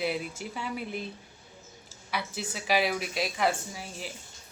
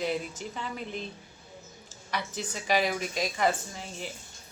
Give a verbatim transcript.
तयारीची फॅमिली. आजची सकाळ एवढी काही खास नाही आहे.